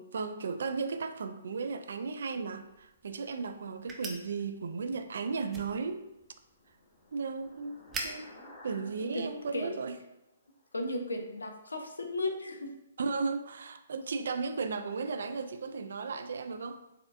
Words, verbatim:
Vâng, kiểu tất những cái tác phẩm của Nguyễn Nhật Ánh ấy hay mà. Ngày trước em đọc vào cái quyển gì của Nguyễn Nhật Ánh nhỉ? Nói quyển gì em quên mất rồi. Có nhiều quyển đọc khóc sướt mướt. Ờ, chị đọc những quyển nào của Nguyễn Nhật Ánh rồi chị có thể nói lại cho em được không?